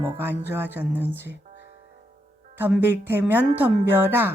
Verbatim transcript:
뭐가 안 좋아졌는지. 덤빌 테면 덤벼라.